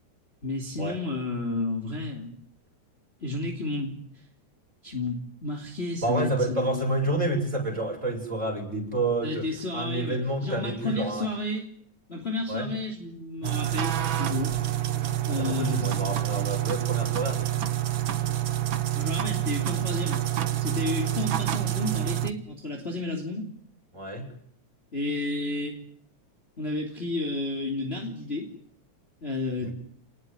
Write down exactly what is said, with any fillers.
Mais sinon, Ouais. euh, en vrai, les journées qui m'ont qui m'ont marqué, Bah, ça en va vrai, ça peut être être pas forcément une journée, mais tu sais, ça peut être genre, je sais pas, une soirée avec des potes, euh, des un soirées, ouais. événement que Genre t'as ma vécu, première genre, un- soirée, ma première ouais. soirée, je m'en rappelle toujours. Euh, Moi, je me rappelle, alors, ma vraie première soirée, attends. je me rappelle, c'était qu'en troisième. C'était quand on passait en seconde dans l'été, entre la troisième et la seconde. Ouais. Et on avait pris euh, une narguilé. Euh,